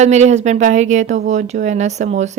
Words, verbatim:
मेरे हस्बैंड बाहर गए तो वो जो है ना समोसे